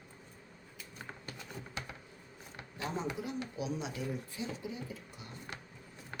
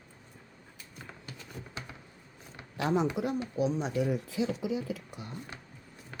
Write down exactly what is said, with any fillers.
나만 끓여 먹고 엄마 내일 새로 끓여 드릴까?